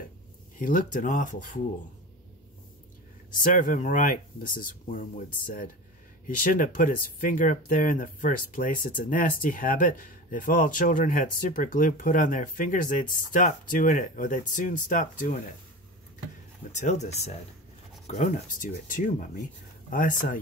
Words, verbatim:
He looked an awful fool. "Serve him right," Missus Wormwood said. "He shouldn't have put his finger up there in the first place. It's a nasty habit. If all children had super glue put on their fingers, they'd stop doing it, or they'd soon stop doing it." Matilda said, "Grown-ups do it too, Mummy. I saw